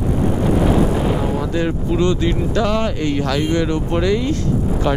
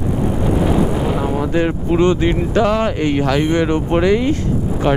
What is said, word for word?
আমাদের পুরো দিনটা এই হাইওয়ের উপরেই